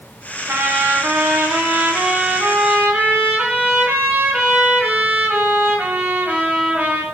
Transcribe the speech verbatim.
(no speech)